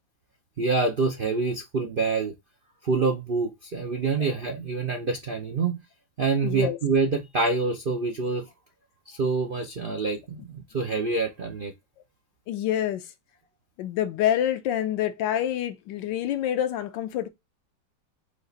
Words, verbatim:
Yeah, those heavy school bag full of books, and we didn't e- ha- even understand, you know. And we have to Yes. wear the tie also, which was so much uh, like so heavy at our neck. Yes. The belt and the tie, it really made us uncomfortable.